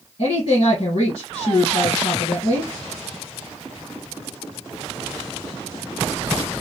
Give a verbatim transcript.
Anything I can reach, she replied confidently.